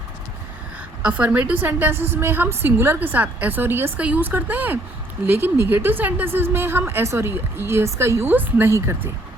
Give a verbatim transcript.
Affirmative sentences में हम singular के साथ एस और ईएस का यूज़ करते हैं, लेकिन निगेटिव सेंटेंसेस में हम एस और ईएस का यूज़ नहीं करते।